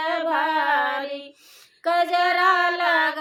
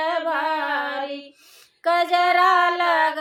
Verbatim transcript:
भारी, गजरा लगा